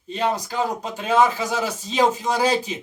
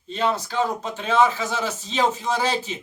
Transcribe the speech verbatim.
І я вам скажу, патріарха зараз є у Філареті.